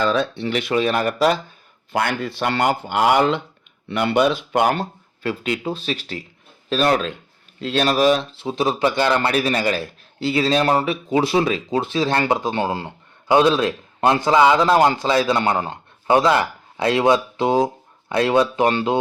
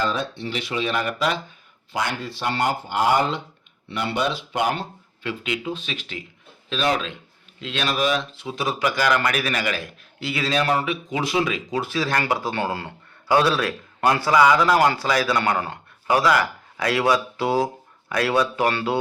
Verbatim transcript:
ಆದರೆ ಇಂಗ್ಲೀಷ್ ಒಳಗೆ ಏನಾಗುತ್ತಾ, find the some of all numbers from fifty to sixty. ಇದು ನೋಡಿರಿ, ಈಗೇನದ ಸೂತ್ರದ ಪ್ರಕಾರ ಮಾಡಿದ್ದೀನಿ ಆಗಡೆ. ಈಗ ಇದನ್ನೇನು ಮಾಡೋಣ್ರಿ, ಕೂಡ್ಸುನ್ರಿ. ಕೂಡ್ಸಿದ್ರೆ ಹೆಂಗೆ ಬರ್ತದೆ ನೋಡೋಣ, ಹೌದಿಲ್ಲ ರೀ? ಒಂದು ಸಲ ಅದನ್ನ ಒಂದು ಸಲ ಇದನ್ನು ಮಾಡೋಣ, ಹೌದಾ? ಐವತ್ತು, ಐವತ್ತೊಂದು,